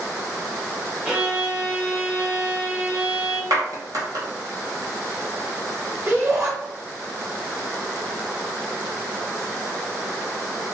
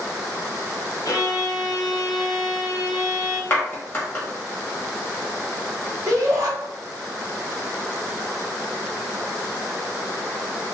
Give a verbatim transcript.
(no speech)